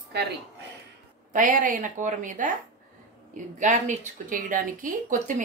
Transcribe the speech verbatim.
Curry. తయారైన కూర మీద గార్నిష్ చేయడానికి కొత్తిమీర